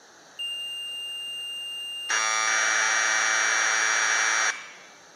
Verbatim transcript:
(no speech)